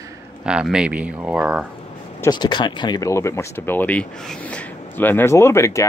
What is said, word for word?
uh, maybe, or just to kind of, kind of give it a little bit more stability. And there's a little bit of gas